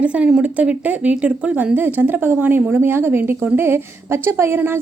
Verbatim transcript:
தரிசனம் முடித்துவிட்டு வீட்டிற்குள் வந்து சந்திர பகவானை முழுமையாக வேண்டிக் கொண்டு பச்சை பயிரினால்